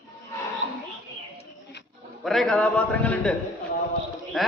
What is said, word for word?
കുറെ കഥാപാത്രങ്ങളുണ്ട്.